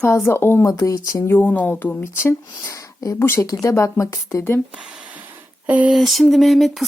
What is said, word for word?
fazla olmadığı için, yoğun olduğum için bu şekilde bakmak istedim. Şimdi Mehmet